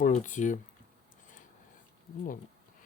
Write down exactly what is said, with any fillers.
Ці, ну,